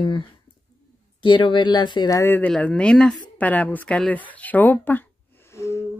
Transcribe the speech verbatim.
Quiero ver las edades de las nenas para buscarles ropa.